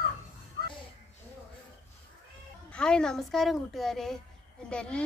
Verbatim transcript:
Hi നമസ്കാരം കൂട്ടുകാരെ. എൻ്റെ